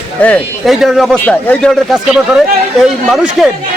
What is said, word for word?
এই ধরনের অবস্থা, এই ধরনের কাজ কারবার করে এই মানুষকে